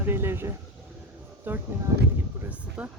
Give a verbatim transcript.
Minareleri. Dört minareli burası da.